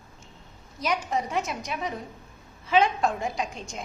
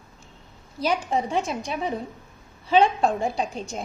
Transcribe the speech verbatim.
यात अर्धा चमचा भरून हळद पावडर टाकायची आहे.